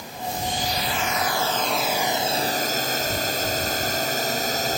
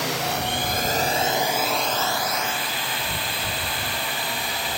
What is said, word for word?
(no speech)